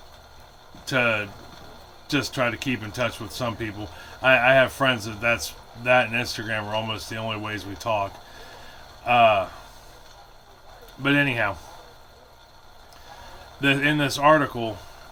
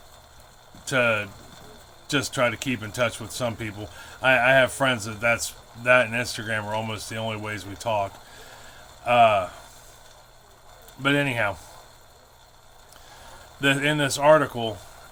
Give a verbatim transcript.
to just try to keep in touch with some people. I, I have friends that that's that and Instagram are almost the only ways we talk. Uh, but anyhow, the, in this article,